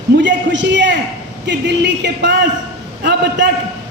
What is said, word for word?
मुझे खुशी है कि दिल्ली के पास अब तक